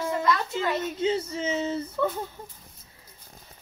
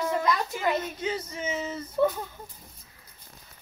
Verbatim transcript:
It's about to break. Kisses.